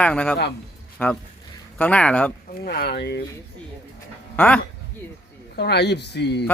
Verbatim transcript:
ข้างนะครับครับข้างหน้าเหรอครับข้างหน้าฮะข้างหน้ายี่สิบสี่